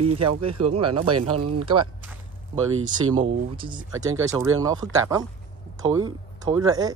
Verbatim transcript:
đi theo cái hướng là nó bền hơn các bạn. Bởi vì xì mù ở trên cây sầu riêng nó phức tạp lắm, thối thối rễ